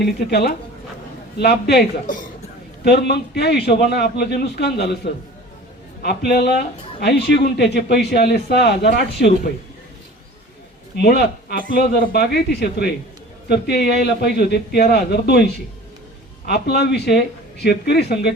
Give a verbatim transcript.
त्याला लाभ द्यायचा, तर मग त्या हिशोबाने आपलं जे नुकसान झालं सर, आपल्याला ऐंशी गुंठ्याचे पैसे आले सहा हजार आठशे रुपये. मुळात आपलं जर बागायती क्षेत्र आहे तर ते यायला पाहिजे होते तेरा हजार दोनशे. आपला विषय शेतकरी संघटना